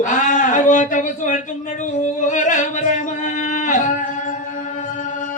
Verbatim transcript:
తపస్సు పడుతున్నాడు రామ రామ